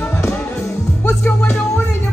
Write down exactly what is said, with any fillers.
What's going on in your